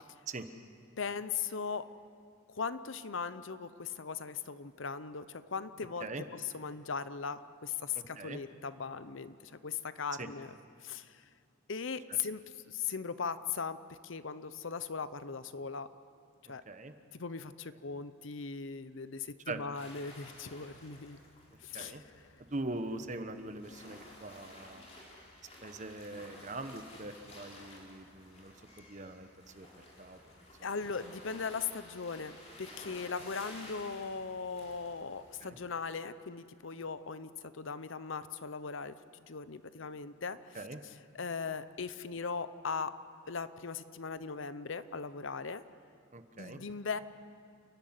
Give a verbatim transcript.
Sì. Penso: "Quanto ci mangio co' questa cosa che sto comprando?" Cioè, quante volte Okay. posso mangiarla questa Okay. scatoletta banalmente, cioè questa Sì. carne? E Certo. sem s sembro pazza, perché quando sto da sola parlo da sola, cioè Okay. tipo mi faccio i conti delle Certo. settimane, dei giorni. Okay. Ma tu sei una di quelle persone che fa spese grandi oppure ecco vai, mhmm, non so, così anche al supermercato, non so. Allo dipende dalla stagione, perché lavorando Okay. stagionale, quindi tipo io ho iniziato da metà marzo a lavorare tutti i giorni praticamente, Okay. ehm, e finirò a la prima settimana di novembre a lavorare. I Okay. d'inve